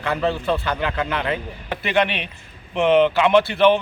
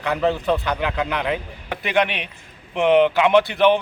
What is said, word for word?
कानबाई उत्सव साजरा करणार आहे. प्रत्येकाने कामाची जबाबदारी